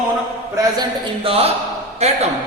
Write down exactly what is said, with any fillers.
present in the atom.